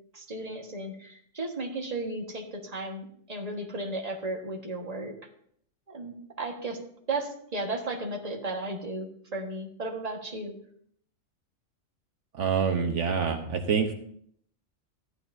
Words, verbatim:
students and just making sure you take the time and really put in the effort with your work. And I guess that's yeah, that's like a method that I do for me. What about you? Um, yeah, I think